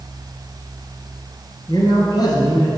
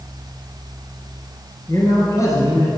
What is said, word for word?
You know, pleasant, isn't it?